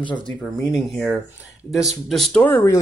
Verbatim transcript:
of deeper meaning here. This the story really